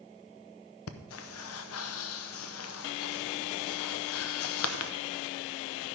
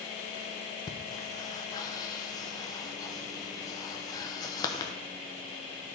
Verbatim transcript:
(no speech)